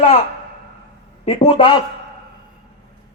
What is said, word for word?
Tipu Das